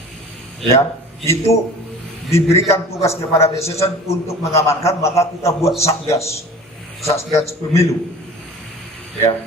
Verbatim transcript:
Ya, itu diberikan tugas kepada B S S N untuk mengamankan, maka kita buat satgas, satgas pemilu. Ya.